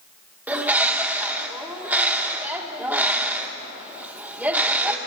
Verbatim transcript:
Yes.